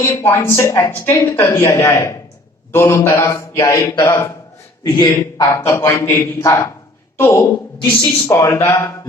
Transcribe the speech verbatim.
ये पॉइंट से एक्सटेंड कर दिया जाए दोनों तरफ या एक तरफ, ये आपका पॉइंट ए बी था, तो दिस इज कॉल्ड द